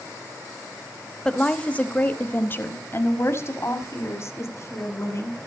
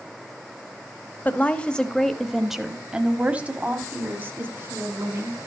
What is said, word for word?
But life is a great adventure, and the worst of all fears is the fear of winning.